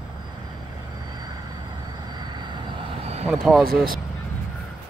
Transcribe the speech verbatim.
I'm going to pause this.